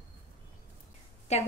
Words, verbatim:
Các